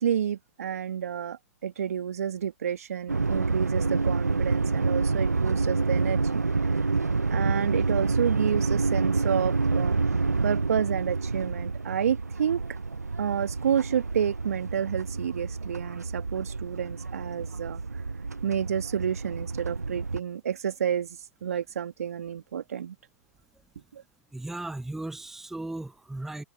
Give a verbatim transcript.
sleep, and uh, it reduces depression, increases the confidence, and also it boosts the energy. And it also gives a sense of uh, purpose and achievement. I think uh, schools should take mental health seriously and support students as a major solution instead of treating exercise like something unimportant. Yeah, you're so right.